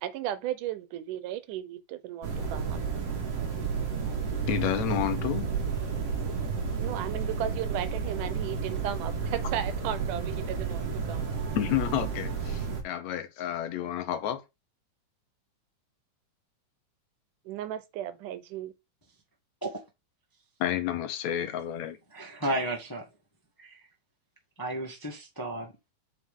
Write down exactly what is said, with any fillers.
I think Abhiju is busy, right? He, he doesn't want to come up. He doesn't want to? No, I mean because you invited him and he didn't come up. That's why I thought probably he doesn't want to come. Okay. Yeah, Abhay, uh, do you want to hop up? Namaste, Abhayji. Hi, namaste, Abhay. Hi, Varsha. I was just uh,